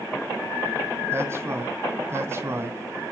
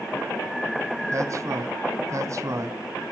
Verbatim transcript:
That's right. That's right.